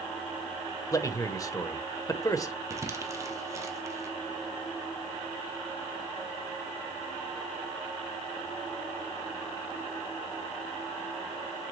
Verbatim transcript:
Let me hear your story. But first...